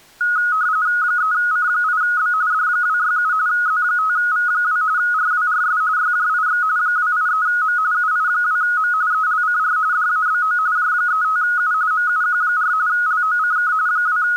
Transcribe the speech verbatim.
(no speech)